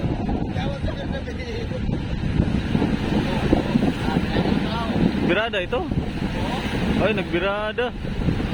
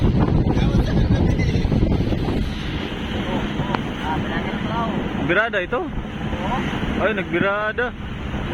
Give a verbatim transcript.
Birada ito? Ay, nagbirada.